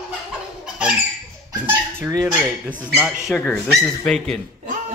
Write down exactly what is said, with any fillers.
And to reiterate, this is not sugar, this is bacon.